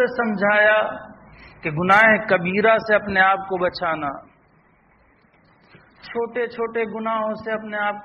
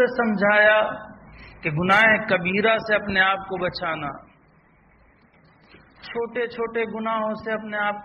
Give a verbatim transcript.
समझाया कि गुनाह कबीरा से अपने आप को बचाना, छोटे छोटे गुनाहों से अपने आप